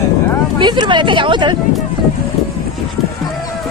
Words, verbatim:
वीस रुपये जाओ चल